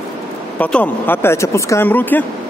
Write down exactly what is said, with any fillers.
Потом опять опускаем руки.